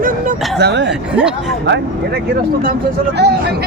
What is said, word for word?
যাবে এটা গৃহস্থ দাম চাইছিল